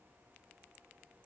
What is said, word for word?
(no speech)